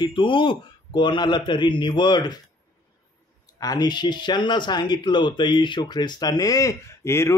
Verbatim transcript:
तू कोणाला तरी निवड. आणि शिष्यांना सांगितलं होतं येशू ख्रिस्ताने,